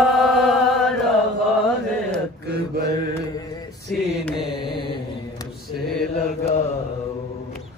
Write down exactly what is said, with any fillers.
अकबर सीने से लगाओ।